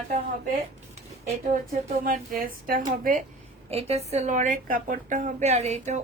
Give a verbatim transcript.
হবে, এটা হচ্ছে তোমার ড্রেসটা হবে, এটা সালোয়ারের কাপড়টা হবে, আর এটা